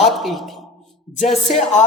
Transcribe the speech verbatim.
बात कही थी, जैसे आप